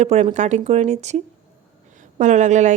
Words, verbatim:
এরপরে আমি কাটিং করে নিচ্ছি। ভালো লাগলে লাইক